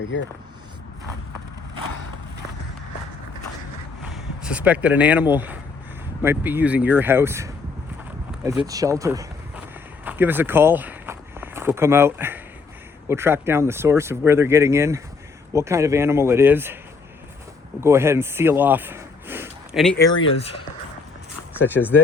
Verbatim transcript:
right here. Suspect that an animal might be using your house as its shelter. Give us a call. We'll come out. We'll track down the source of where they're getting in, what kind of animal it is. We'll go ahead and seal off any areas such as this.